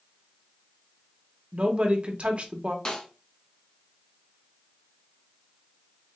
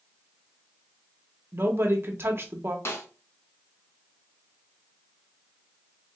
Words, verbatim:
Nobody could touch the book.